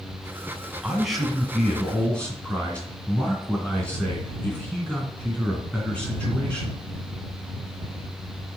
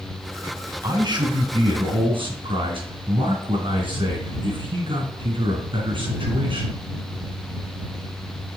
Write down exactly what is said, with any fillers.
I shouldn't be at all surprised, mark what I say, if he got Peter a better situation.